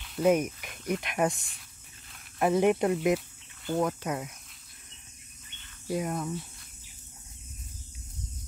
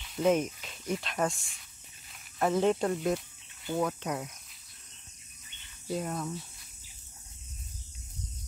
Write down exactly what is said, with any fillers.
lake. It has a little bit water. Yeah.